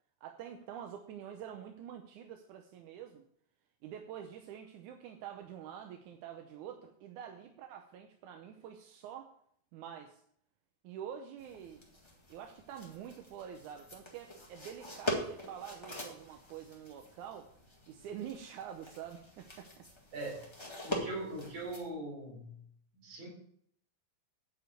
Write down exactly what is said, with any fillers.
Até então as opiniões eram muito mantidas para si mesmo, e depois disso a gente viu quem estava de um lado e quem estava de outro, e dali para frente para mim foi só mais. E hoje eu acho que está muito polarizado, tanto que é, é delicado você falar às vezes alguma coisa no local e ser linchado, sabe? É, o que eu, o que eu sim,